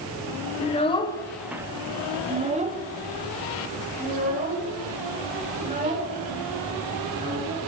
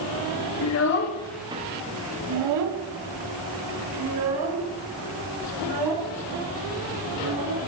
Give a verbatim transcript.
No. No. No. No.